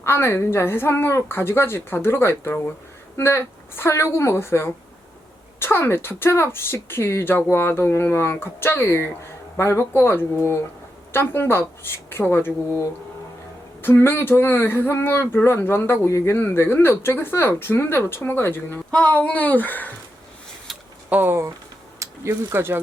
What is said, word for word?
안에 진짜 해산물 가지가지 다 들어가 있더라고요. 근데 살려고 먹었어요. 처음에 잡채밥 시키자고 하더니만 갑자기 말 바꿔가지고 짬뽕밥 시켜가지고, 분명히 저는 해산물 별로 안 좋아한다고 얘기했는데 근데 어쩌겠어요. 주는 대로 처먹어야지 그냥. 아 오늘 어 여기까지 하겠습니다.